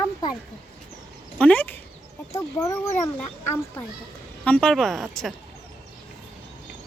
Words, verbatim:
আম পারবো অনেক এত বড় বড় আমরা আম পারবো আম পারবা আচ্ছা